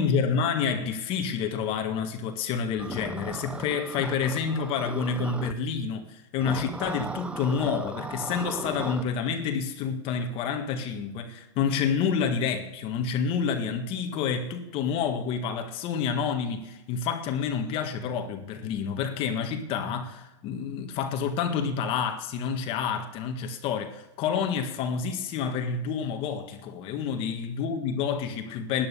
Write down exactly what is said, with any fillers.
in Germania è difficile trovare una situazione del genere. Se pe- fai per esempio paragone con Berlino, è una città del tutto nuova, perché essendo stata completamente distrutta nel quarantacinque, non c'è nulla di vecchio, non c'è nulla di antico, è tutto nuovo, quei palazzoni anonimi. Infatti a me non piace proprio Berlino, perché è una città mh, fatta soltanto di palazzi, non c'è arte, non c'è storia. Colonia è famosissima per il Duomo gotico, è uno dei duomi gotici più belli